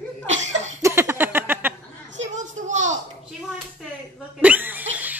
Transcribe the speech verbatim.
She wants to walk. She wants to look at it.